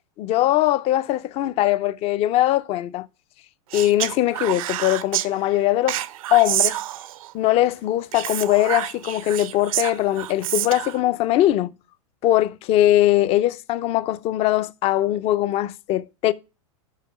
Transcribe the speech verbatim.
Yo te iba a hacer ese comentario porque yo me he dado cuenta, y dime si me equivoco, pero como que la mayoría de los hombres no les gusta como ver así como que el deporte, perdón, el fútbol así como femenino, porque ellos están como acostumbrados a un juego más de técnica,